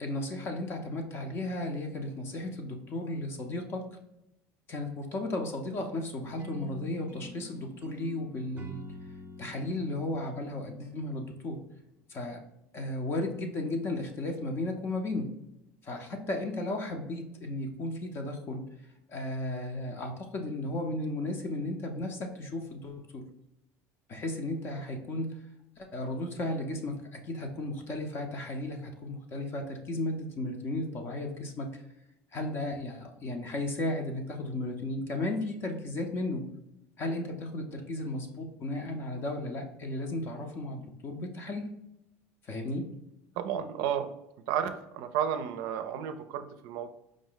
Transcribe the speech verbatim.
النصيحة اللي أنت اعتمدت عليها اللي هي كانت نصيحة الدكتور لصديقك، كانت مرتبطة بصديقك نفسه وبحالته المرضية وبتشخيص الدكتور ليه وبالتحاليل اللي هو عملها وقدمها للدكتور. ف آآ وارد جدًا، جدًا الاختلاف ما بينك وما بينه. فحتى أنت لو حبيت إن يكون في تدخُّل، آآ أعتقد إن هو من المناسب إن أنت بنفسك تشوف الدكتور، بحيث إن أنت هيكون آآ ردود فعل جسمك أكيد هتكون مختلفة، تحاليلك هتكون مختلفة، تركيز مادة الMelatonin الطبيعية في جسمك، هل ده يع يعني هيساعد إنك تاخد الMelatonin؟ كمان في تركيزات منه، هل أنت بتاخد التركيز المضبوط بناءً على ده والّا لأ؟ اللي لازم تعرفه مع الدكتور بالتحاليل، فاهمني؟ طبعًا آه، أنت عارف أنا فعلًا عمري ما فكّرت في الموضوع